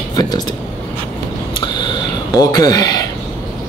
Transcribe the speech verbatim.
Fantastic. Okay.